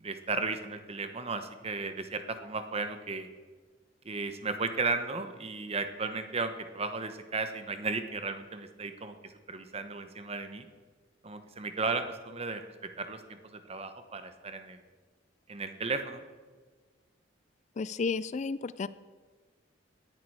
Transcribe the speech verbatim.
de estar revisando el teléfono, así que de cierta forma fue algo que que se me fue quedando y actualmente, aunque trabajo desde casa y no hay nadie que realmente me esté ahí como que supervisando o encima de mí, como que se me quedó la costumbre de respetar los tiempos de trabajo para estar en el en el teléfono. Pues sí, eso es importante.